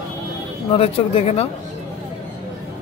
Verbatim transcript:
নরের চোখ দেখে নাও।